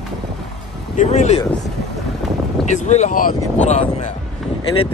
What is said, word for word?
It really is. It's really hard to get four dollars a mile. And at